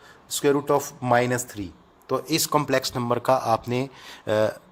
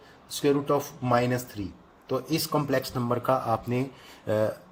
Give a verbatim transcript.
Square root of minus three. तो इस complex number का आपने